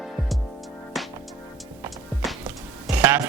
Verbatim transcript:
After